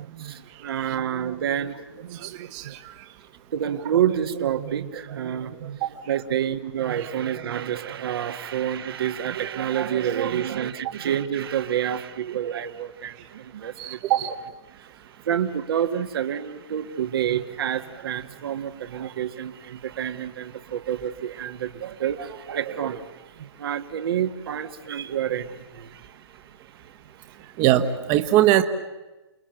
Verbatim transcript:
Uh, then, to conclude this topic uh, by saying the iPhone is not just a phone, it is a technology revolution. It changes the way of people live, work, and invest with phone. From two thousand seven to today, it has transformed communication, entertainment, and the photography and the digital economy. Uh, any points from your end? Yeah, iPhone has